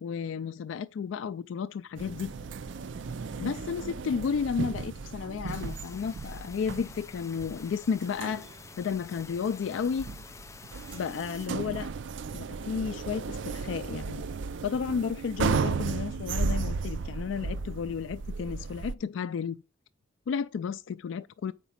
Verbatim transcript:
ومسابقات وبقى وبطولات والحاجات دي. بس انا سبت الجري لما بقيت في ثانويه عامه، فاهمه؟ فهي دي الفكره، انه جسمك بقى بدل ما كان رياضي قوي بقى اللي هو لا، بقى فيه شويه استرخاء يعني. فطبعا بروح الجيم برضه من وانا صغيره زي ما قلت لك، يعني انا لعبت فولي ولعبت تنس ولعبت بادل ولعبت باسكت ولعبت كره